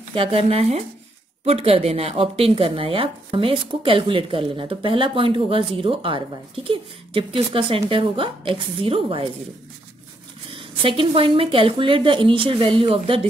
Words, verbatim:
क्या करना है, पुट कर देना है, ऑप्टेन करना है, या हमें इसको कैलकुलेट कर लेना है। तो पहला पॉइंट होगा जीरो आर वाई, ठीक है, जबकि उसका सेंटर होगा x zero Y zero. Second point में calculate the initial value of the